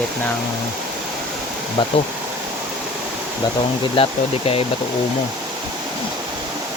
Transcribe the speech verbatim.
ng bato batong kidlat o di kay bato umo.